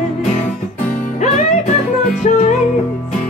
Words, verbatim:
I got no choice.